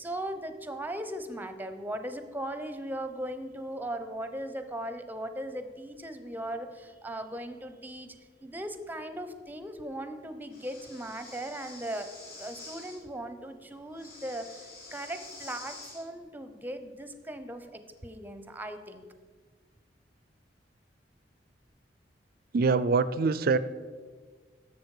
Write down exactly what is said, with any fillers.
So the choices matter. What is the college we are going to, or what is the call what is the teachers we are uh, going to teach. This kind of things want to be gets matter, and the uh, students want to choose the correct platform to get this kind of experience, I think. Yeah, what you said